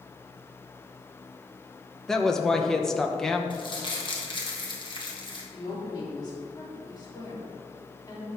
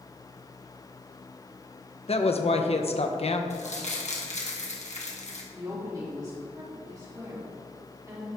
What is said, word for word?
That was why he had stopped gambling. The opening was perfectly square, and